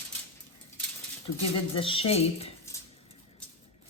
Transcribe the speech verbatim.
to give it the shape